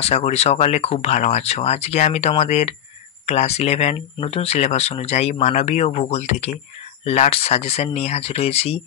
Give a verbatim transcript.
আশা করি সকালে খুব ভালো আছো। আজকে আমি তোমাদের ক্লাস ইলেভেন নতুন সিলেবাস অনুযায়ী মানবী ও ভূগোল থেকে লাস্ট সাজেশন নিয়ে হাজির হয়েছি।